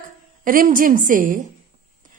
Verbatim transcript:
रिमझिम से